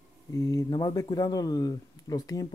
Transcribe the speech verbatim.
Y nomás ve cuidando el, los tiempos.